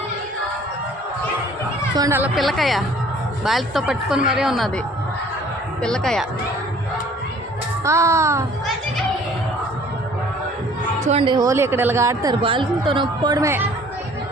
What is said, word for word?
చూడండి అలా పిల్లకాయ బాలితో పట్టుకొని మరీ ఉన్నది పిల్లకాయ. చూడండి హోలీ ఇక్కడ ఇలాగ ఆడతారు, బాలితో నొప్పుకోవడమే.